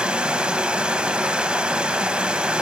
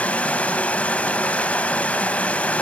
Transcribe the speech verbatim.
(no speech)